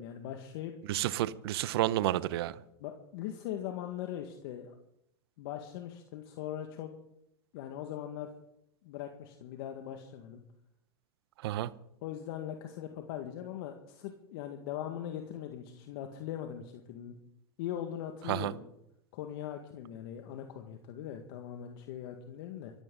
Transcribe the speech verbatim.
Yani başlayıp Lucifer, Lucifer on numaradır ya. lise zamanları işte başlamıştım. Sonra çok yani o zamanlar bırakmıştım. Bir daha da başlamadım. Aha. O yüzden La Casa de Papel diyeceğim ama sırf yani devamını getirmediğim için, şimdi hatırlayamadığım için filmin iyi olduğunu Aha. hatırlıyorum. Konuya hakimim yani, ana konuya tabii de tamamen şeye hakim değilim de.